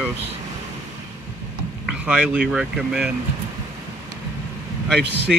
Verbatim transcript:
Highly recommend. I've seen